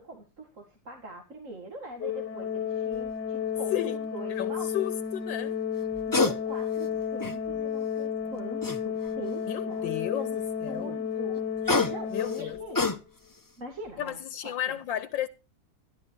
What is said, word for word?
como se tu fosse pagar primeiro, né? Daí depois eles te, te contam. Sim, é um susto, né? Meu Deus do céu. Meu Deus. Imagina. Não, mas vocês tinham, era um vale presente.